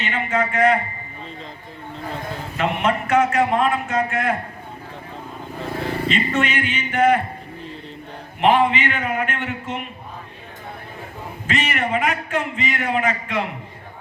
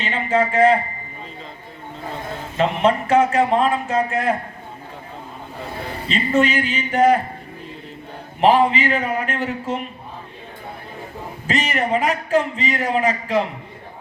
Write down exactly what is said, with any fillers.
இனம் காக்க, நம் மண் காக்க, மானம் காக்க, இன்னுயிர் ஈந்த மாவீரர்கள் அனைவருக்கும் வீர வணக்கம், வீர வணக்கம்.